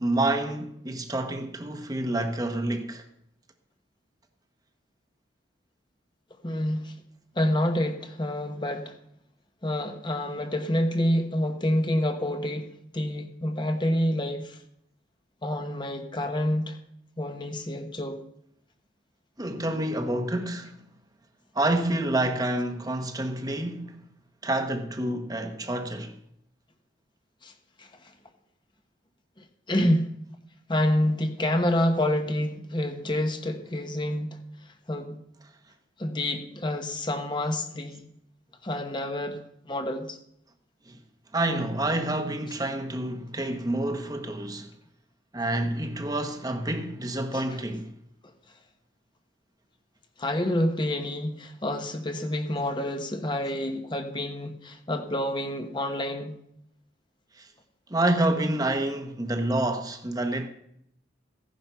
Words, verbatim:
Mine is starting to feel like a relic. Mm, uh, not it, uh, but uh, I'm definitely uh, thinking about it. The battery life on my current one is a joke. Hmm, Tell me about it. I feel like I'm constantly tethered to a charger. And the camera quality uh, just isn't uh, the uh, same as the uh, newer models. I know, I have been trying to take more photos and it was a bit disappointing. I looked any uh, specific models I have been uh, blowing online. I have been eyeing the lost, the